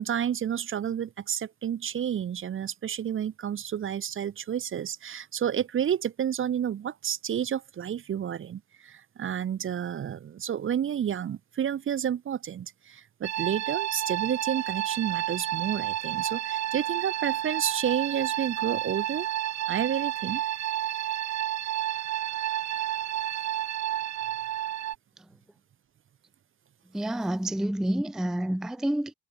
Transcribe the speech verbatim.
sometimes you know struggle with accepting change. I mean, especially when it comes to lifestyle choices. So it really depends on you know what stage of life you are in. And uh, so when you're young, freedom feels important, but later stability and connection matters more, I think. So do you think our preference change as we grow older? I really think. Yeah, absolutely. And I think